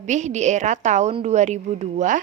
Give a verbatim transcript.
Lebih di era tahun dua ribu dua